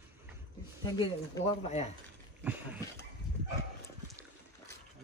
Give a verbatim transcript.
Thanh niên cố các bạn à.